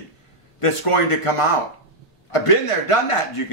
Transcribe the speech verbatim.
that's going to come out. I've been there, done that, you